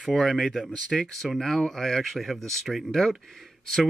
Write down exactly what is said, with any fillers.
before I made that mistake. So now I actually have this straightened out. So